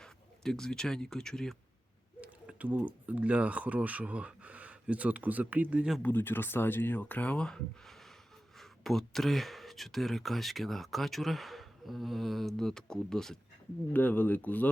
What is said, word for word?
як звичайні качурі. Тому для хорошого відсотку запліднення будуть розсаджені окремо по три-чотири качки на качури, на таку досить невелику зону.